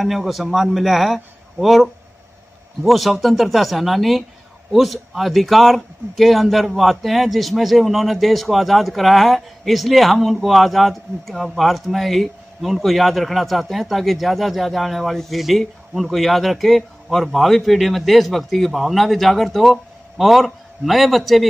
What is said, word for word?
सेनानियों को सम्मान मिला है और वो स्वतंत्रता सेनानी उस अधिकार के अंदर आते हैं जिसमें से उन्होंने देश को आज़ाद कराया है। इसलिए हम उनको आज़ाद भारत में ही उनको याद रखना चाहते हैं ताकि ज़्यादा से ज़्यादा आने वाली पीढ़ी उनको याद रखे और भावी पीढ़ी में देशभक्ति की भावना भी जागृत हो और नए बच्चे भी